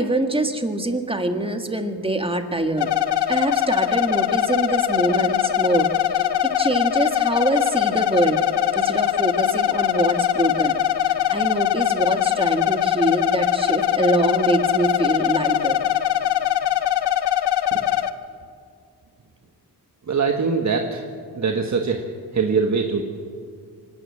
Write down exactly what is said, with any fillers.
even just choosing kindness when they are tired. I have started noticing these moments more. It changes how I see the world instead of focusing on what's broken. I notice what's trying to heal. That shift alone makes me feel lighter. Well, I think that that is such a healthier way to